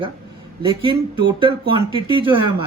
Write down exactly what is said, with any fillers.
लेकिन total quantity जो है हमारी